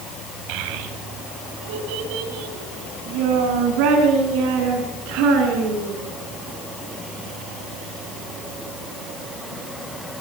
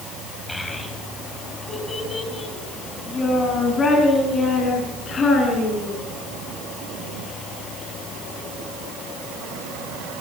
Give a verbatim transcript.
You're running out of time.